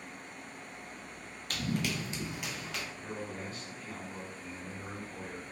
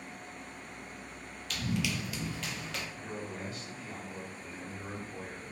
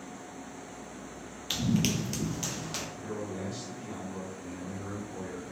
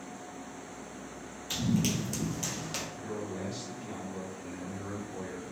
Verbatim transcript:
You're against the accountable and your employer.